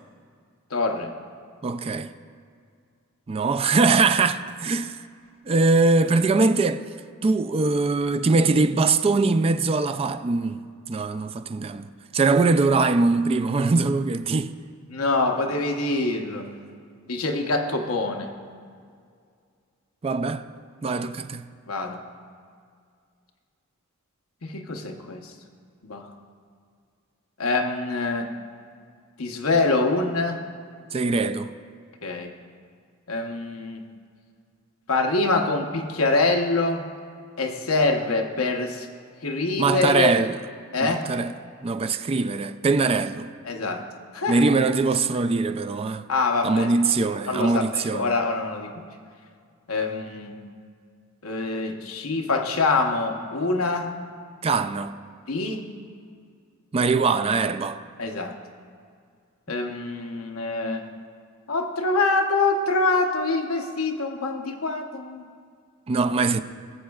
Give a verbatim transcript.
Torre. Ok, no. Eh, praticamente tu eh, ti metti dei bastoni in mezzo alla fa... Mm, no, non ho fatto in tempo. C'era pure Doraemon prima, ma non so che ti... No, potevi dirlo. Dicevi gattopone. Vabbè, vai, tocca a te. Vado. E che cos'è questo? Bah. Ehm, ti svelo un... Segreto. Ok. Ehm, fa rima con picchiarello e serve per scrivere... Mattarello. Eh? Mattarello. No, per scrivere. Pennarello. Esatto. Le rime non si possono dire però, eh. Ah, vabbè. Ammonizione, non lo ammonizione. Sapevo, ora, ora non lo dico più. Ehm, eh, ci facciamo una... Canna. Di... Marijuana, erba. Esatto. Ehm, eh, ho trovato, ho trovato il vestito quantiquato. No, mai sentito.